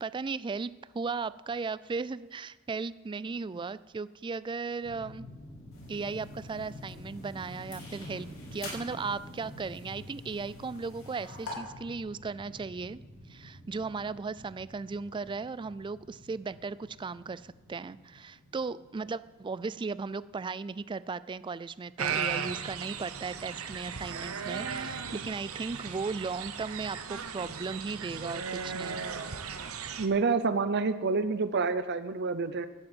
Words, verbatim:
पता नहीं हेल्प हुआ आपका या फिर हेल्प नहीं हुआ, क्योंकि अगर एआई आपका सारा असाइनमेंट बनाया या फिर हेल्प किया तो मतलब आप क्या करेंगे? आई थिंक एआई को हम लोगों को ऐसे चीज़ के लिए यूज़ करना चाहिए जो हमारा बहुत समय कंज्यूम कर रहा है और हम लोग उससे बेटर कुछ काम कर सकते हैं। तो मतलब ऑब्वियसली अब हम लोग पढ़ाई नहीं कर पाते हैं कॉलेज में, तो एआई यूज़ करना ही पड़ता है टेस्ट में, असाइनमेंट्स में, लेकिन आई थिंक वो लॉन्ग टर्म में आपको प्रॉब्लम ही देगा और कुछ नहीं। मेरा ऐसा मानना है कॉलेज में जो पढ़ाई असाइनमेंट वगैरह देते हैं